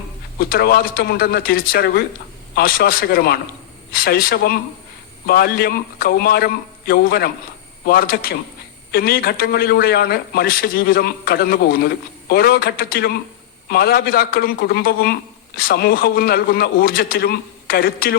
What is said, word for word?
ഉത്തരവാദിത്വമുണ്ടെന്ന തിരിച്ചറിവ് ആശ്വാസകരമാണ്. ശൈശവം, ബാല്യം, കൗമാരം, യൗവനം, വാർദ്ധക്യം എന്നീ ഘട്ടങ്ങളിലൂടെയാണ് മനുഷ്യജീവിതം കടന്നു പോകുന്നത്. ഓരോ ഘട്ടത്തിലും മാതാപിതാക്കളും കുടുംബവും സമൂഹവും നൽകുന്ന ഊർജത്തിലും കരുത്തിലും